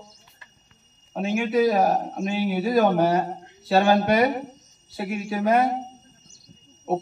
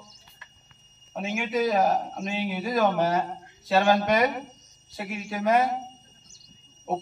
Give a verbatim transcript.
Anh nghe thế anh nghe thế rồi mà servant pe security में